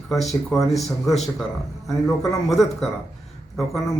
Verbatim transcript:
शिकवा शिकवा आणि संघर्ष करा आणि लोकांना मदत करा. लोकांना